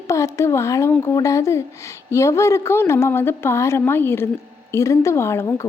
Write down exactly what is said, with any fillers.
பார்த்து வாழவும் கூடாது, எவருக்கும் நம்ம வந்து பாரமாக இரு இருந்து வாழவும் கூடாது.